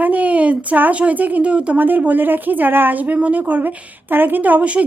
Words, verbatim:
মানে চাষ হয়েছে, কিন্তু তোমাদের বলে রাখি যারা আসবে মনে করবে তারা কিন্তু অবশ্যই